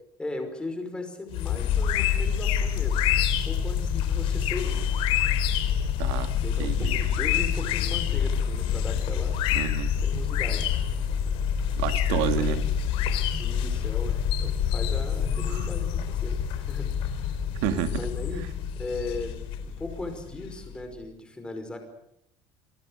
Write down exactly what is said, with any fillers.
É, o queijo ele vai ser mais uma finalização mesmo. Um pouco antes de você ter. Tá, então, um pouquinho de queijo e um pouquinho de manteiga também, pra dar aquela cremosidade. Uhum. Lactose, né? Isso, é o que faz a cremosidade acontecer. Mas aí, é, um pouco antes disso, né, de, de finalizar